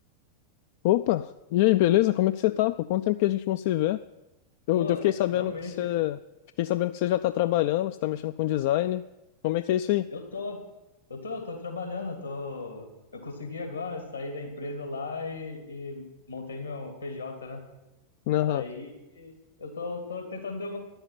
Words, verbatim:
Opa, e aí, beleza? Como é que você tá? Por quanto tempo que a gente não se vê? Eu, eu fiquei Pô, sabendo que você, realmente, fiquei sabendo que você já tá trabalhando, você tá mexendo com design. Como é que é isso aí? eu tô, eu tô, tô trabalhando, tô, eu consegui agora sair da empresa lá e, e montei meu P J, né? Aham. Aí eu tô, tô tentando